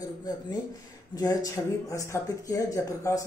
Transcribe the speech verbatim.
रूप में अपनी जो है छवि स्थापित की है। जयप्रकाश